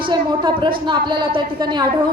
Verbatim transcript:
अतिशय मोठा प्रश्न आपल्याला त्या ठिकाणी आढळून